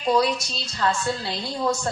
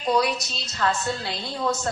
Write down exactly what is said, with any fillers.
कोई चीज हासिल नहीं हो सकती।